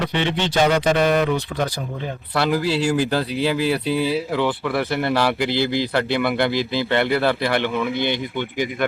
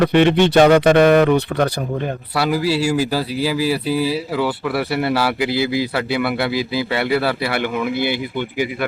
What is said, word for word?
ਪਰ ਫਿਰ ਵੀ ਜ਼ਿਆਦਾਤਰ ਰੋਸ ਪ੍ਰਦਰਸ਼ਨ ਹੋ ਰਿਹਾ। ਸਾਨੂੰ ਵੀ ਇਹੀ ਉਮੀਦਾਂ ਸੀਗੀਆਂ ਵੀ ਅਸੀਂ ਰੋਸ ਪ੍ਰਦਰਸ਼ਨ ਨਾ ਕਰੀਏ, ਵੀ ਸਾਡੀਆਂ ਮੰਗਾਂ ਵੀ ਇੱਦਾਂ ਹੀ ਪਹਿਲ ਦੇ ਆਧਾਰ 'ਤੇ ਹੱਲ ਹੋਣਗੀਆਂ, ਇਹੀ ਸੋਚ ਕੇ ਅਸੀਂ